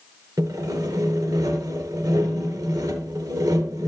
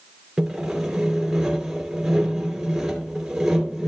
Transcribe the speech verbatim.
(no speech)